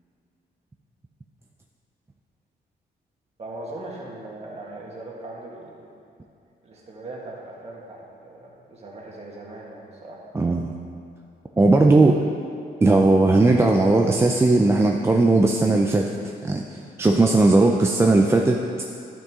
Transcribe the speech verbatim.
لا ما اظنش ان يعني اذا روك عنده ال- الاستمراريه بتاعت الافلام بتاعت زمان زي زمان يعني الصراحه. اه. وبرضو لو هنرجع للموضوع الأساسي إن إحنا نقارنه بالسنة اللي فاتت، يعني شوف مثلا ذا روك السنة اللي فاتت